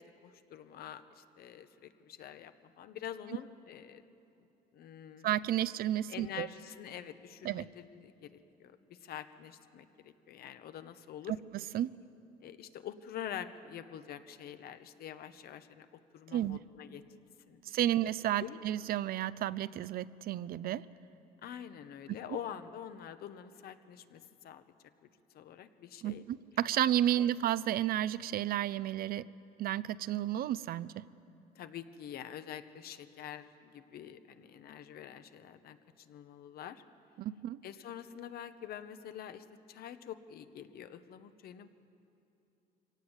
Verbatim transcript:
Koşturma, işte, sürekli bir şeyler yapma falan biraz Hı hı. onun, eee, ımm, Sakinleştirilmesi mi gerekiyor? enerjisini evet, Evet. düşürmeleri gerekiyor. Bir sakinleştirmek gerekiyor. Yani o da nasıl olur? Haklısın. Eee, işte, oturarak yapılacak şeyler, işte, yavaş yavaş, hani, oturma Değil mi? moduna geçilsin Senin mesela gibi. televizyon veya tablet izlettiğin gibi. Aynen Hı öyle. hı. O anda onlar da onların sakinleşmesini sağlayacak vücutsal olarak bir Hı şey. hı. Akşam yemeğinde fazla enerjik şeyler yemelerinden kaçınılmalı mı sence? Tabii ki, ya, özellikle şeker gibi, hani, enerji veren şeylerden kaçınılmalılar. Hı hı. E, sonrasında belki ben mesela, işte, çay çok iyi geliyor. Ihlamur çayını